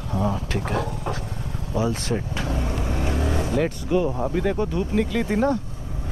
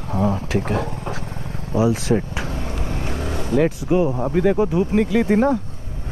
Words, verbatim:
हाँ ठीक है, ऑल सेट, लेट्स गो। अभी देखो धूप निकली थी ना,